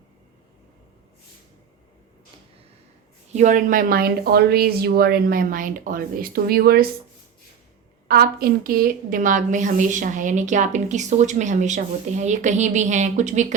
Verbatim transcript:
You are in my mind always, you are in my mind always. तो viewers, आप इनके दिमाग में हमेशा हैं, यानी कि आप इनकी सोच में हमेशा होते हैं। ये कहीं भी हैं, कुछ भी